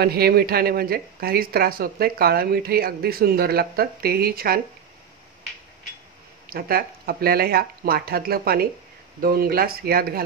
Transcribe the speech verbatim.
पण हे मिठाने म्हणजे काहीच त्रास होत नाही। काळं मीठही अगदी सुंदर लागतं, तेही छान। आता आपल्याला ह्या माठातलं पाणी दोन ग्लास यात घाल